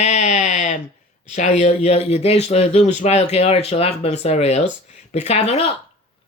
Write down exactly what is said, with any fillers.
and Shal Yedei Shlo Yadu Mishmai Elkei Haaretz Shalach B'Misareos B'Kavanah.